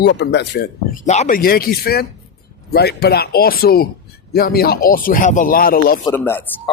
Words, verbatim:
grew up a Mets fan. Now, I'm a Yankees fan, right? But I also, you know what I mean? I also have a lot of love for the Mets.